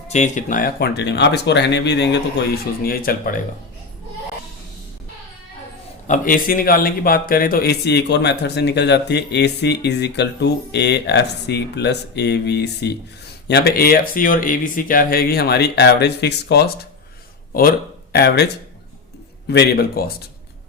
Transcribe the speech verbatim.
Change कितना आया quantity में। आप इसको रहने भी देंगे तो कोई इश्यूज नहीं है, चल पड़ेगा। अब ए सी निकालने की बात करें तो ए सी एक और मेथड से निकल जाती है। ए सी is equal to A F C plus A V सी। यहाँ पे ए एफ सी और ए वी सी क्या रहेगी, हमारी एवरेज फिक्स कॉस्ट और एवरेज वेरिएबल कॉस्ट।